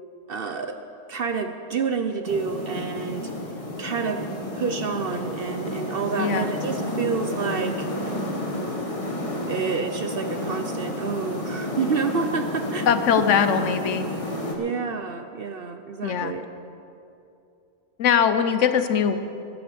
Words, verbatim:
uh, kind of do what I need to do and kind of push on and, and all that. Yeah. And it just feels like it's just like a constant, oh, you know? Uphill battle, maybe. Yeah, yeah, exactly. Yeah. Now, when you get this new